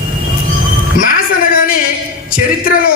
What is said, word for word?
mass అనగానే చరిత్రలో